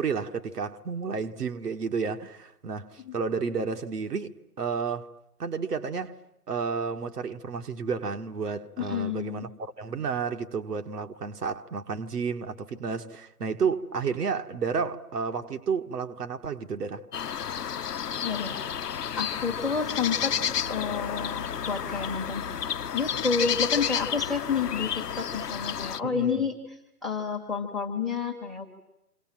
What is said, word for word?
lah ketika aku mulai gym kayak gitu ya. Nah, kalau dari Dara sendiri, uh, kan tadi katanya uh, mau cari informasi juga kan buat uh, mm-hmm. bagaimana form yang benar gitu buat melakukan saat melakukan gym atau fitness. Nah, itu akhirnya Dara uh, waktu itu melakukan apa gitu, Dara? Ya, aku tuh sempet uh, buat kayak nonton YouTube, bahkan kayak aku save nih di TikTok misalnya kayak oh ini uh, form-formnya kayak